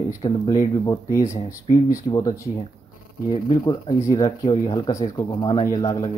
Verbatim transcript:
इसके अंदर ब्लेड भी बहुत तेज़ है, स्पीड भी इसकी बहुत अच्छी है। ये बिल्कुल इजी रख के और ये हल्का सा इसको घुमाना, ये लाग लग